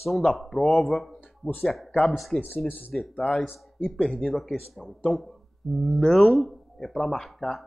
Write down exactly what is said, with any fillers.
da prova, você acaba esquecendo esses detalhes e perdendo a questão. Então, não é para marcar